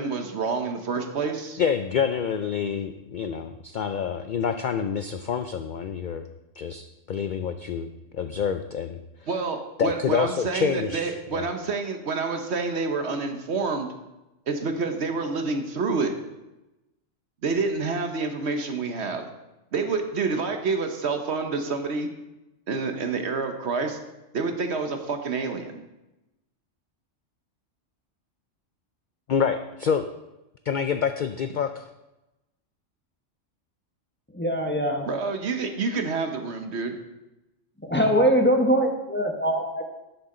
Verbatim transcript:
was wrong in the first place. Yeah, genuinely, you know, it's not a, you're not trying to misinform someone. You're just believing what you observed, and well, that when, could when also I'm saying change. That they, when I'm saying when I was saying they were uninformed, it's because they were living through it. They didn't have the information we have. They would, dude. If I gave a cell phone to somebody in the, in the era of Christ, they would think I was a fucking alien. Right. So, can I get back to Deepak? Yeah, yeah. Bro, you can, you can have the room, dude. Wait, don't go. Uh,